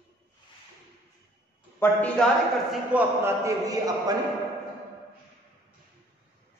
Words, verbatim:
पट्टीदार कर्सिव को अपनाते हुए अपन